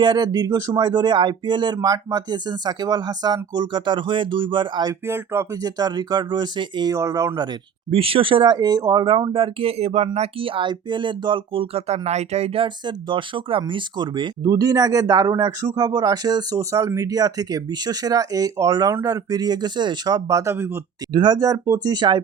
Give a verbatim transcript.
ক্যারিয়ারে দীর্ঘ সময় ধরে আইপিএল এর মাঠ মাতিয়েছেন সাকিব আল হাসান। কলকাতার হয়ে দুইবার আইপিএল ট্রফি জেতার রেকর্ড রয়েছে এই অলরাউন্ডারের। বিশ্বসেরা এই অলরাউন্ডারকে এবার নাকি আইপিএল এর দল কলকাতা নাইট রাইডার্স এর দর্শকরা মিস করবে। দুদিন আগে দারুণ এক সুখবর আসে সোশ্যাল মিডিয়া থেকে। বিশ্বসেরা এই অলরাউন্ডার পেরিয়ে গেছে সব বাধা বিপত্তি। দুই হাজার পঁচিশ